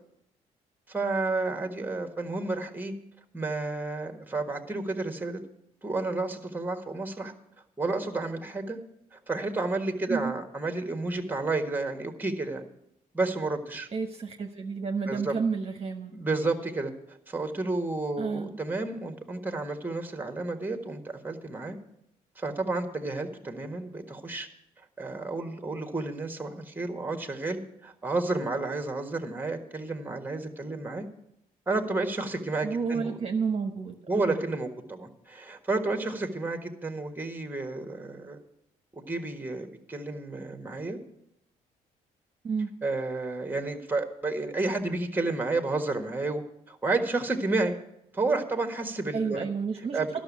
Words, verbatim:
فأدي آآ فالمهم راح إيه، ما فبعت له كده الرسالة ديّة، قُلت له: "أنا لا أقصد أطلّعك فوق مسرح ولا أقصد أعمل حاجة." فراح لقيته عمل لي كده إمم. ع عمل لي الemoji بتاع like ده يعني أوكي كده يعني، بس وما ردّش. إيه السخافة دي؟ ده م ده بالضبط، مكمّل رخامة. بالضبط كده. فقُلت له: آه. "تمام." وقمت قُمت أنا عملت له نفس العلامة ديّة وقُمت قفلت معاه. فطبعًا تجاهلته تمامًا، بقيت أخُش آآ أقول أقول لكل الناس صباح الخير وأقعد شغّال، أهزّر مع اللي عايز أهزّر معاه، أتكلّم مع اللي عايز أتكلّم معاه. أنا بطبيعتي شخص اجتماعي وهو جدًا ولا و كإنه موجود، وهو ولا آه. كإنّي موجود طبعًا. فأنا بطبيعتي شخص اجتماعي جدًا وجاي ب وجِه بي بيتكلّم معايا. إمم. آآ يعني ف ب يعني أي حد بييجي يتكلّم معايا باهزّر معاه و وعادي شخص اجتماعي. فهو راح طبعًا حَس بال أيوه، أيوه، مش مش آآ ب بتحُط